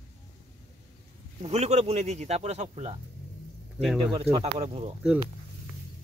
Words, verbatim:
ভুল করে বুনে দিয়েছি, তারপরে সব খোলা তিনটে করে ছটা করে ভুঁড়ো।